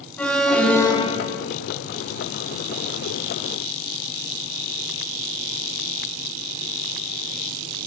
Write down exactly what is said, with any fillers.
(no speech)